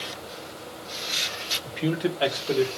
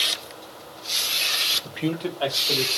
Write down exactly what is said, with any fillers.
Computed expedition.